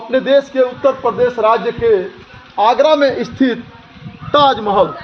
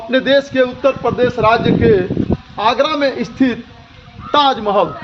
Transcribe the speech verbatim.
अपने देश के उत्तर प्रदेश राज्य के आगरा में स्थित ताजमहल।